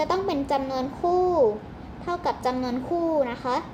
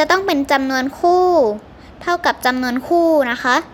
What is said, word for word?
จะต้องเป็นจำนวนคู่เท่ากับจำนวนคู่นะคะ